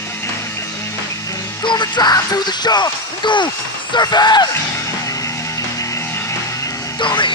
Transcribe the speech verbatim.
Gonna drive to the shore and go surfing. Gonna